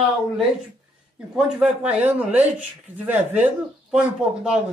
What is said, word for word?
o leite, enquanto estiver coalhando o leite, que estiver vendo, põe um pouco d'água